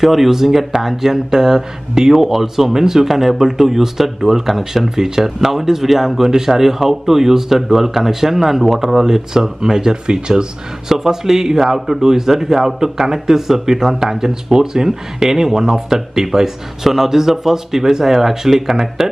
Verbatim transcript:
If you are using a tangent uh, D O also means you can able to use the dual connection feature. Now in this video I am going to share you how to use the dual connection and what are all its uh, major features. So firstly you have to do is that you have to connect this uh, Pitheron tangent sports in any one of the device. So now this is the first device I have actually connected.